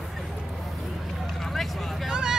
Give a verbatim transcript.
Alexis, go.